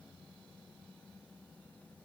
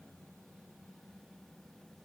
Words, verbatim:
(no speech)